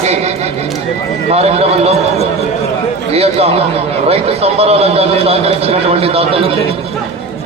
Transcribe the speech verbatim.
కార్యక్రమంలో ఈ యొక్క రైతు సంబరాలకు సహకరించినటువంటి దాతలు